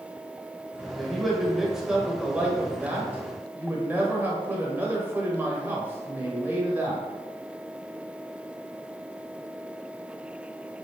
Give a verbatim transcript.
If you had been mixed up with the like of that, you would never have put another foot in my house. You may lay to that.